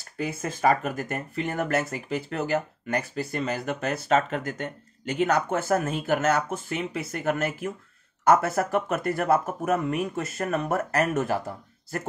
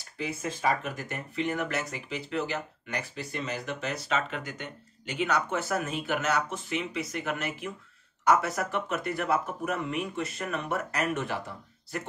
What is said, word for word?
Page से start कर देते हैं, फिल इन द ब्लैंक्स एक पेज पे हो गया, नेक्स्ट पेज से मैच द पेज स्टार्ट कर देते हैं। लेकिन आपको ऐसा नहीं करना है, आपको सेम पेज से करना है। क्यों? आप ऐसा कब करते हैं? जब आपका पूरा मेन क्वेश्चन नंबर एंड हो जाता। जैसे